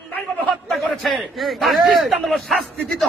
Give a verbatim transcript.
হত্যা করেছে তার দৃষ্টান্তমূলক শাস্তি দিতে